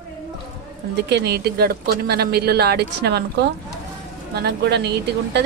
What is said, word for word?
అందుకే నీట్గా కడుక్కొని మనం మిల్లులో ఆడిచ్చినాం అనుకో మనకు కూడా నీట్గా ఉంటుంది.